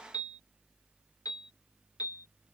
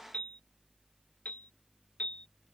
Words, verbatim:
(no speech)